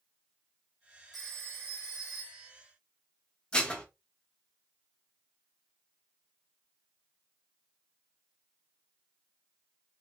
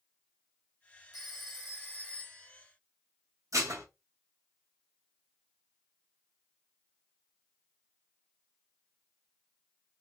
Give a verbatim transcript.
(no speech)